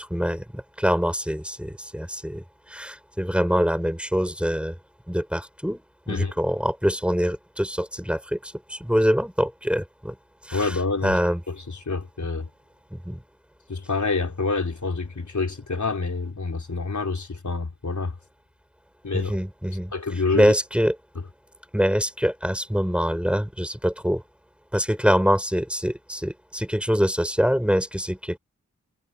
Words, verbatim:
mais, mais clairement, c'est, c'est, c'est assez, c'est vraiment la même chose de, de partout, mm-hmm. vu qu'en plus, on est tous sortis de l'Afrique, supposément, donc, euh, ouais. Ouais, bah ouais, non, euh, c'est sûr que mm-hmm. c'est tous pareil, après, voilà, la différence de culture, et cetera, mais bon, bah, c'est normal aussi, enfin, voilà. Mais non, mm-hmm. c'est pas que biologique. Mais est-ce que, mais est-ce que à ce moment-là, je sais pas trop, parce que clairement, c'est, c'est, c'est, c'est quelque chose de social, mais est-ce que c'est quelque